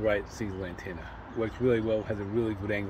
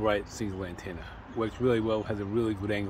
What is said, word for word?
right single antenna. Works really well, has a really good angle.